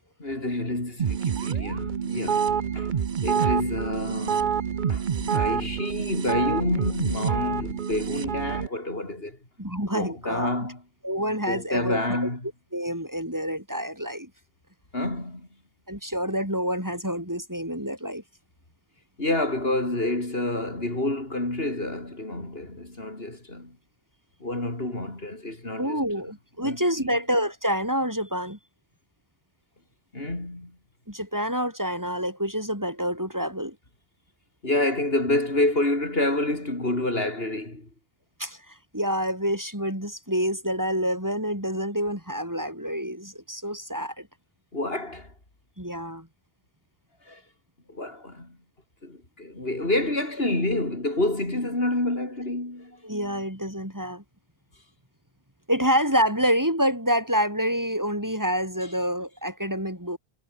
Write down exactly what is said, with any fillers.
Where the hell is this Wikipedia? Yeah, it is uh, Kaishi Bayu Mount Behundang. What what is it? Oh my god. Okta No one has ever heard Oktabang. this name in their entire life. Huh? I'm sure that no one has heard this name in their life. Yeah, because it's uh, the whole country is uh, actually mountain. It's not just uh, one or two mountains. It's not just uh, Ooh, which one is peak. better, China or Japan? Hmm? Japan or China? Like, which is the better to travel? Yeah, I think the best way for you to travel is to go to a library. Yeah, I wish, but this place that I live in, it doesn't even have libraries. It's so sad. What? Yeah. What? what? Where, where do you actually live? The whole city does not have a library. Yeah, it doesn't have. It has library, but that library only has uh, the academic book.